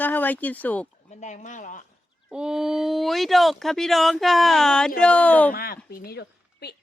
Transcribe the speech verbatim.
ก็ให้ไว้กินสุกมันแดงมากเหรออุ้ยดกค่ะพี่น้องค่ะดกมากปีนี้ดกปี